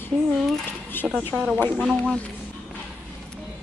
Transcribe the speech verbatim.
Cute. Should I try the white one on?